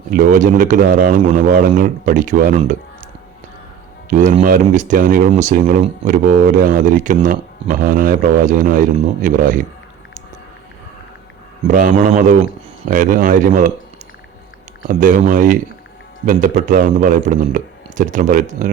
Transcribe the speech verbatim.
ലോകജനതയ്ക്ക് ധാരാളം ഗുണപാഠങ്ങൾ പഠിക്കുവാനുണ്ട്. ജൂതന്മാരും ക്രിസ്ത്യാനികളും മുസ്ലിങ്ങളും ഒരുപോലെ ആദരിക്കുന്ന മഹാനായ പ്രവാചകനായിരുന്നു ഇബ്രാഹിം. ബ്രാഹ്മണ മതവും അതായത് ആര്യമതം അദ്ദേഹവുമായി ബന്ധപ്പെട്ടതാണെന്ന് പറയപ്പെടുന്നുണ്ട്. ചരിത്രം പറയ